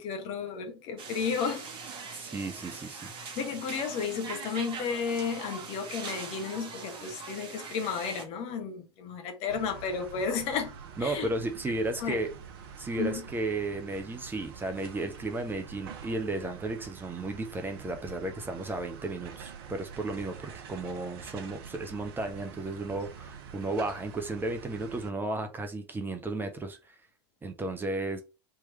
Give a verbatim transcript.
Qué horror, qué frío. Sí, sí, sí, sí. Ve qué curioso, y supuestamente Antioquia, Medellín en especial, pues dicen que es primavera, ¿no? En primavera eterna, pero pues... No, pero si, si vieras bueno, que, si vieras ujú, que Medellín sí, o sea, Medellín- el clima de Medellín y el de San Félix son muy diferentes, a pesar de que estamos a veinte minutos, pero es por lo mismo, porque como somos, es montaña, entonces uno, uno baja, en cuestión de veinte minutos, uno baja casi quinientos metros, entonces